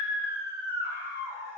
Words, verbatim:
(no speech)